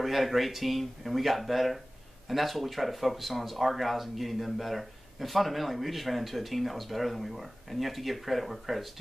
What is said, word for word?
We had a great team and we got better, and that's what we try to focus on, is our guys and getting them better. And fundamentally, we just ran into a team that was better than we were, and you have to give credit where credit's due.